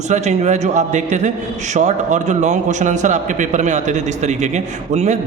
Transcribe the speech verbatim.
दूसरा चेंज हुआ है, जो आप देखते थे शॉर्ट और जो लॉन्ग क्वेश्चन आंसर आपके पेपर में आते थे इस तरीके के, उनमें